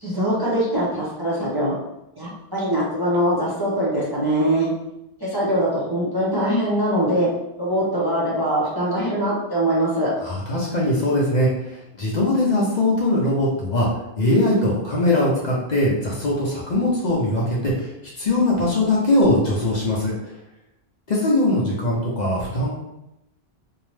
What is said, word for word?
自動化できたら助かる作業。やっぱり夏場の雑草取りですかね。手作業だと本当に大変なので、ロボットがあれば負担が減るなって思います。ああ、確かにそうですね。自動で雑草を取るロボットは エーアイ とカメラを使って雑草と作物を見分けて必要な場所だけを除草します。手作業の時間とか負担